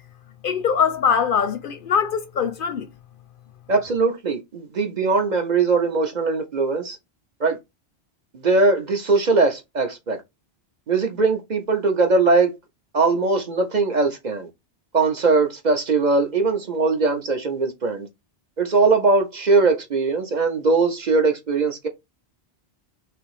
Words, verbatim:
into us biologically, not just culturally. Absolutely. The beyond memories or emotional influence, right? There, the social as- aspect. Music brings people together like almost nothing else can. Concerts, festival, even small jam session with friends. It's all about shared experience, and those shared experience can